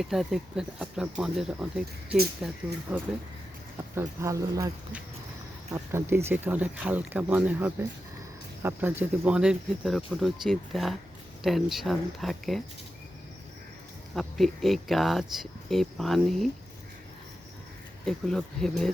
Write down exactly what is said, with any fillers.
এটা দেখবেন আপনার মনের অনেক চিন্তা দূর হবে, আপনার ভালো লাগবে, আপনার নিজেকে অনেক হালকা মনে হবে। আপনার যদি মনের ভিতরে কোনো চিন্তা টেনশন থাকে, আপনি এই গাছ, এই পানি, এগুলো ভেবে